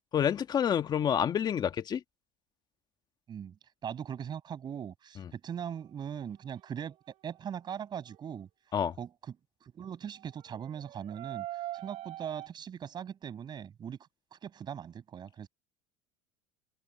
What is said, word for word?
그 렌트카는 그러면 안 빌리는 게 낫겠지? 음. 나도 그렇게 생각하고 음. 베트남은 그냥 그랩 앱 앱 하나 깔아 가지고 어. 거 그 그걸로 택시 계속 잡으면서 가면은 생각보다 택시비가 싸기 때문에 우리 크 크게 부담 안 될 거야. 그래서